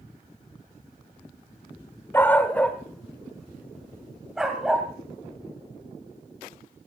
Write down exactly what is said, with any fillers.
(no speech)